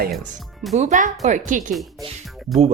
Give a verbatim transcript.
Booba or Kiki? Booba.